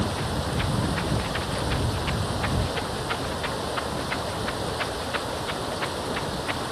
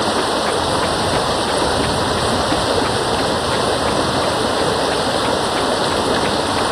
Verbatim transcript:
(no speech)